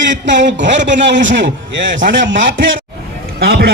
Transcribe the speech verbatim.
રીતના હું ઘર બનાવું છું અને માથે આપણા